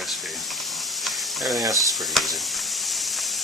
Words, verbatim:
Everything else is pretty easy.